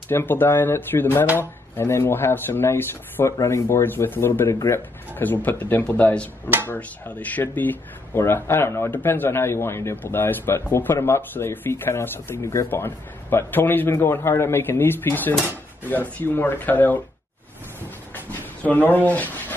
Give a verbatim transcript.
dimple dyeing it through the metal, and then we'll have some nice foot running boards with a little bit of grip, because we'll put the dimple dyes reverse how they should be, or uh, I don't know, it depends on how you want your dimple dyes, but we'll put them up so that your feet kind of have something to grip on. But Tony's been going hard at making these pieces. We got a few more to cut out. So a normal